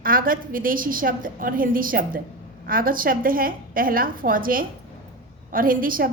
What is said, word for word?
आगत विदेशी शब्द और हिंदी शब्द। आगत शब्द है पहला फौजें और हिंदी शब्द